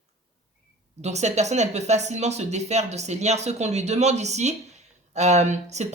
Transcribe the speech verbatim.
Donc cette personne, elle peut facilement se défaire de ces liens. Ce qu'on lui demande ici, euh, c'est de